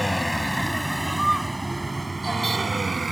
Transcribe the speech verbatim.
(no speech)